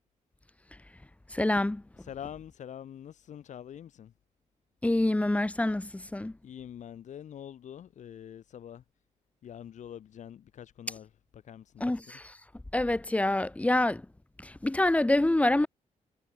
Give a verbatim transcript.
Selam. Selam selam. Nasılsın Çağla, iyi misin? İyiyim Ömer, sen nasılsın? İyiyim ben de. Ne oldu? Ee, sabah yardımcı olabileceğin birkaç konu var. Bakar mısın dersin? Of, evet ya. Ya bir tane ödevim var ama